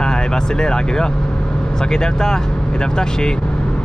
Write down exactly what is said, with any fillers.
Ah, il va accélérer là, que bien. Só que ele deve estar, ele deve estar cheio.